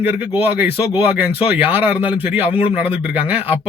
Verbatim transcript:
இங்க இருக்க கோவா கைஸோ கோவா கேங்ஸோ யாரா இருந்தாலும் சரி அவங்களும் நடந்துட்டு இருக்காங்க. அப்ப